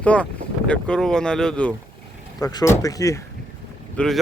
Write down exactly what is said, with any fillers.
пуста, як корова на льоду. Так що такі, друзі.